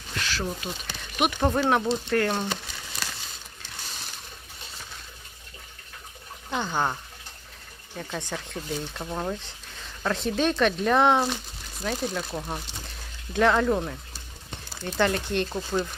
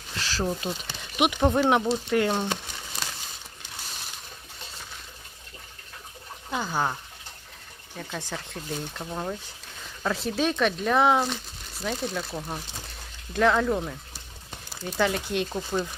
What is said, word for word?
Що тут? Тут повинна бути... Ага, якась орхідейка, мабуть. Орхідейка для... Знаєте для кого? Для Альони. Віталік їй купив